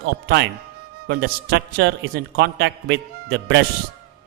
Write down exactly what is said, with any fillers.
of time when the structure is in contact with the brush.